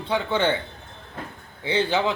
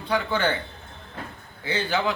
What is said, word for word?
উদ্ধার করে এই যাবৎ